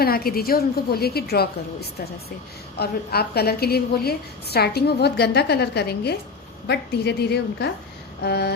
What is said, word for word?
बना के दीजिए और उनको बोलिए कि ड्रॉ करो इस तरह से। और आप कलर के लिए भी बोलिए, स्टार्टिंग में बहुत गंदा कलर करेंगे बट धीरे धीरे उनका